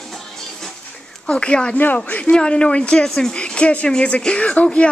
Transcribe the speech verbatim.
Oh god, no, not annoying cashew, cashew music. Oh god.